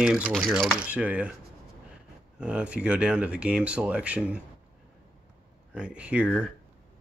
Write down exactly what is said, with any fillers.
games. Well, here, I'll just show you. Uh, if you go down to the game selection right here,